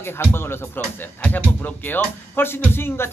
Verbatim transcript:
각박을 넣어서 풀어봤어요. 다시 한번 풀어볼게요. 훨씬 더 스윙 같은